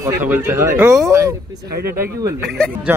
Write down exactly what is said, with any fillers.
কথা বলতে হয়। ও সাইডে ডাকি বলতে